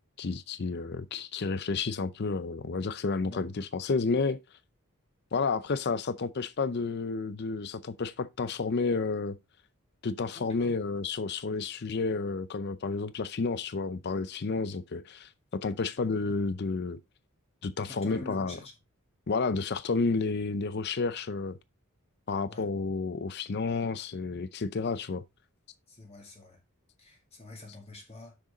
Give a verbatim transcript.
qui, qui, euh, qui, qui réfléchissent un peu, euh, on va dire que c'est la mentalité française, mais voilà, après, ça, ça t'empêche pas de, de, ça t'empêche pas de t'informer, euh, de t'informer euh, sur, sur les sujets euh, comme euh, par exemple la finance, tu vois, on parlait de finance, donc euh, ça t'empêche pas de, de, de Faire t'informer toi-même les par, recherches. voilà, de faire toi-même les, les recherches euh, par rapport Ouais, aux, aux finances, et- etc., tu vois. c'est vrai, c'est vrai. C'est vrai que ça t'empêche pas.